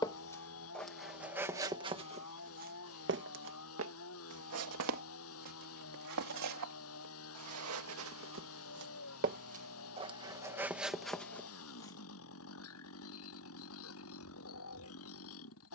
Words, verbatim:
(no speech)